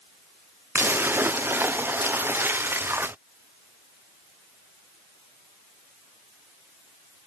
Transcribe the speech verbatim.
(no speech)